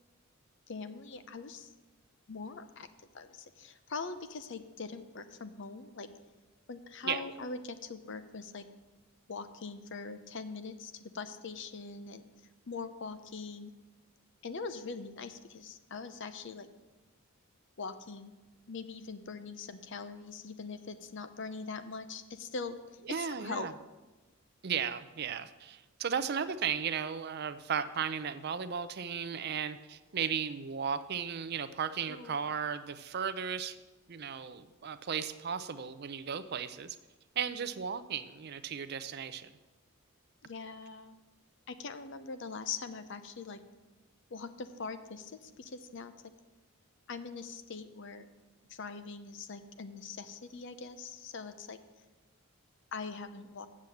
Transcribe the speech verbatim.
Family, I was more active, I would say. Probably because I didn't work from home. Like, when Yeah. how I would get to work was like walking for ten minutes to the bus station and more walking. And it was really nice because I was actually like walking, maybe even burning some calories, even if it's not burning that much. It's still it Yeah, still yeah. helped. Yeah, yeah. So that's another thing, you know, uh, fi finding that volleyball team and maybe walking, you know, parking your Mhm. car the furthest, you know, uh, place possible when you go places, and just walking, you know, to your destination. Yeah. I can't remember the last time I've actually like walked a far distance because now it's like I'm in a state where driving is like a necessity, I guess. So it's like I haven't walked